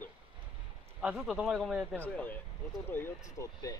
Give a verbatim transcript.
あ、ずっと泊まり込みでやってるんですか。そうやで。一昨日よっつ取って。